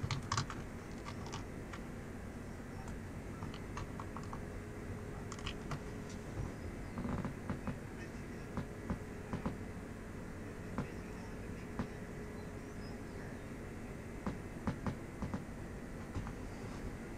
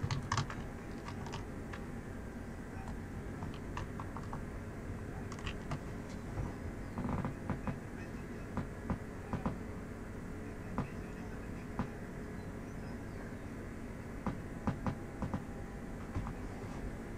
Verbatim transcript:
(no speech)